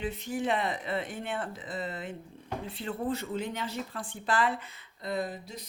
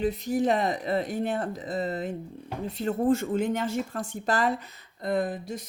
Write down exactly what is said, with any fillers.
Le fil, euh, éner- euh, le fil rouge ou l'énergie principale euh, de